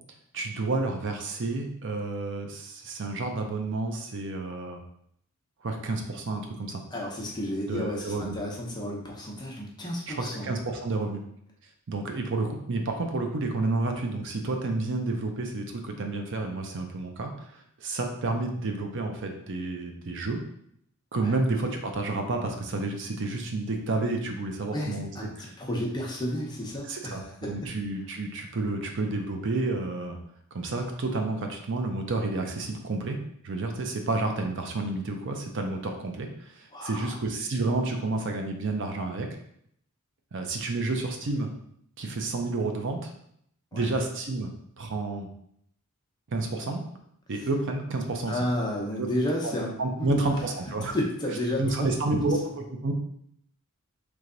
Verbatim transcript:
Tu dois leur verser, heu, c c'est un genre d'abonnement, c'est, heu, quoi quinze pour cent, un truc comme ça, Alors c'est ce que j'allais dire, de ouais, des ça serait revenus. intéressant de savoir le pourcentage, donc quinze Je pour crois que c'est cent. quinze pour cent des revenus. Donc et pour le coup mais par contre, pour le coup, les contenus non gratuits, donc si toi tu aimes bien développer, c'est des trucs que tu aimes bien faire et moi c'est un peu mon cas, ça te permet de développer en fait des des jeux, que Ouais. même des fois tu partageras pas parce que ça avait c'était juste une idée que tu avais et tu voulais savoir Ouais, comment, c'est tu un sais petit projet personnel, c'est ça? C'est ça. Donc tu tu tu peux le tu peux le développer, heu, comme ça, totalement gratuitement. Le moteur, il est accessible complet. Je veux dire, tu sais, c'est pas genre tu as une version limitée ou quoi, c'est tu as le moteur complet. C'est juste que Waouh! si vraiment tu commences à gagner bien de l'argent avec, heu, si tu mets le jeu sur Steam qui fait cent mille euros de vente, Ouais. déjà Steam prend quinze pour cent et eux prennent quinze pour cent aussi. Ah, donc déjà c'est un moins trente pour cent, tu vois? tu as déjà Donc sur les cent mille euros,